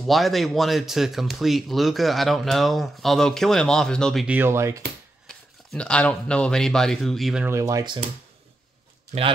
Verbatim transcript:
Why they wanted to complete Luka, I don't know. Although killing him off is no big deal. Like, I don't know of anybody who even really likes him.